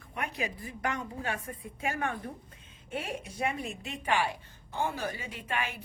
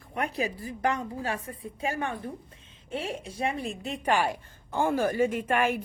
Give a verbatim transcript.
Je crois qu'il y a du bambou dans ça. C'est tellement doux. Et j'aime les détails. On a le détail